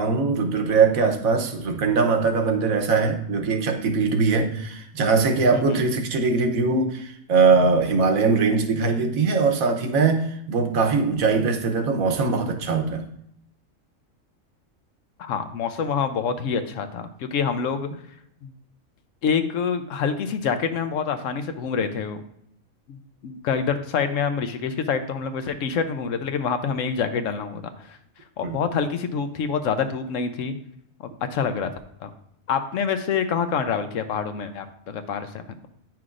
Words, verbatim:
हूँ रुद्रप्रयाग के आसपास दुर्गंडा माता का मंदिर ऐसा है जो कि एक शक्तिपीठ भी है, जहाँ से कि आपको three sixty degree view Himalayan range दिखाई देती है और साथ ही में वो काफ़ी ऊंचाई पे स्थित है, तो मौसम बहुत अच्छा होता है। हाँ, मौसम वहाँ बहुत ही अच्छा था क्योंकि हम लोग एक हल्की सी जैकेट में हम बहुत आसानी से घूम रहे थे। का इधर साइड में हम ऋषिकेश की साइड तो हम लोग वैसे टी शर्ट में घूम रहे थे, लेकिन वहाँ पे हमें एक जैकेट डालना हुआ था। और हम्म। बहुत हल्की सी धूप थी, बहुत ज़्यादा धूप नहीं थी, और अच्छा लग रहा था। आपने वैसे कहाँ कहाँ ट्रैवल किया पहाड़ों में, आप अगर पहाड़ से हैं तो?